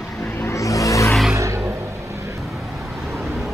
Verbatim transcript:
(no speech)